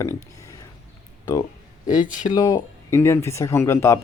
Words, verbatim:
নেই। তো এই ছিল ইন্ডিয়ান ভিসা সংক্রান্ত